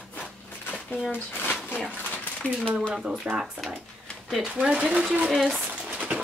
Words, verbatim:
And yeah, here's another one of those backs that I did. What I didn't do is